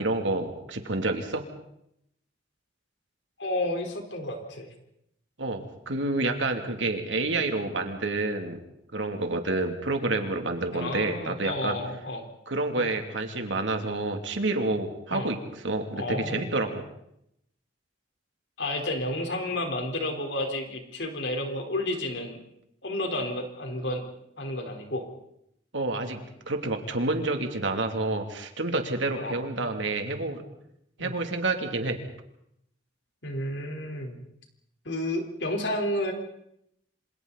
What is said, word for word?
이런 거 혹시 본 적 있어? 어, 있었던 것 같아. 어, 그 약간 그게 에이아이로 만든 그런 거거든. 프로그램으로 만든 아, 건데, 나도 약간 어, 어, 그런 거에 관심 많아서 취미로 하고 어, 있어. 근데 되게 어. 재밌더라고. 아, 일단 영상만 만들어 보고 아직 유튜브나 이런 거 올리지는, 업로드 하는 건, 한 건, 하는 건 아니고. 어, 아직 그렇게 막 전문적이진 않아서 좀 더 제대로 배운 어, 다음에 해볼, 음, 해볼 생각이긴 해. 음, 그 영상을